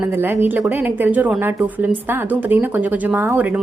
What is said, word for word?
அதில் வீட்டில் கூட எனக்கு தெரிஞ்ச ஒரு ஒன் ஆர் டூ ஃபிலிம்ஸ் தான். அதுவும் பார்த்தீங்கன்னா கொஞ்சம் கொஞ்சமாக ஒரு ரெண்டு